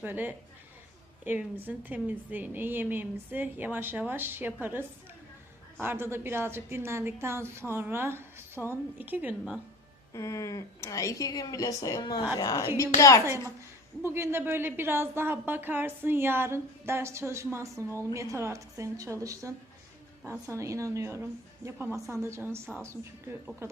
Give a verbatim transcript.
böyle evimizin temizliğini, yemeğimizi yavaş yavaş yaparız. Arda da birazcık dinlendikten sonra son iki gün mü? Hmm, iki gün bile sayılmaz artık ya. Bitti bile artık. Sayılmaz. Bugün de böyle biraz daha bakarsın, yarın ders çalışmazsın oğlum. Yeter artık senin çalıştın. Ben sana inanıyorum. Yapamazsan da canın sağ olsun çünkü o kadar